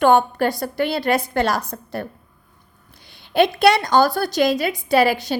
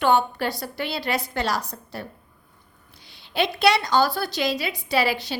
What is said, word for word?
Stop कर सकते हो या रेस्ट पे ला सकते हो। It can also change its direction,